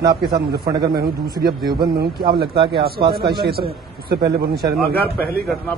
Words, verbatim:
आपके साथ मुजफ्फरनगर में हूँ, दूसरी अब देवबंद में हूँ। क्या लगता है कि आसपास का क्षेत्र उससे पहले बुलंदशहर में अगर पहली घटना